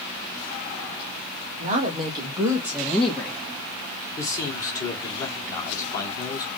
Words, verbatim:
Not of making boots, at any rate. This seems to have been recognized by those